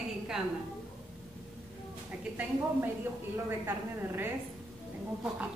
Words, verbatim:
mexicana. Aquí tengo medio kilo de carne de res, tengo un poquito